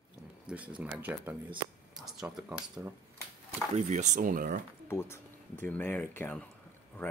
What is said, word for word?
This is my Japanese Stratocaster. The previous owner put the American